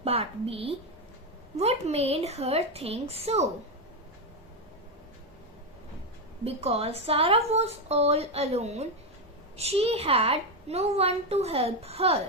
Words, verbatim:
Part B. What made her think so? Because Sarah was all alone, she had no one to help her.